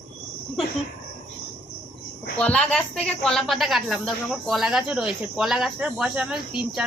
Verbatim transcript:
কলা গাছ থেকে কলা পাতা কাটলাম, দেখো আমার কলা গাছও রয়েছে। কলা গাছটার বয়স আমার তিন চার